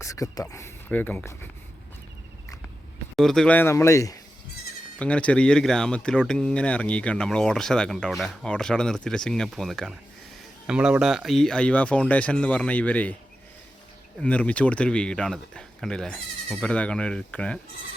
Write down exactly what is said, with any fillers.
എത്താം. വേഗം നമുക്ക് സുഹൃത്തുക്കളെ നമ്മളേ ഇപ്പം ഇങ്ങനെ ചെറിയൊരു ഗ്രാമത്തിലോട്ട് ഇങ്ങനെ ഇറങ്ങിയിട്ടുണ്ട്. നമ്മൾ ഓട്ടർഷ ഇതാക്കണ്ട അവിടെ ഓട്ടർഷ അവിടെ നിർത്തിയിട്ട് വെച്ച് ഇങ്ങനെ പോകുന്ന നിൽക്കുകയാണ്. നമ്മളവിടെ ഈ ഐവ ഫൗണ്ടേഷൻ എന്ന് പറഞ്ഞ ഇവരെ നിർമ്മിച്ചു കൊടുത്തൊരു വീടാണിത്. കണ്ടില്ലേ? മുപ്പരതാക്കണ ഇരിക്കണേ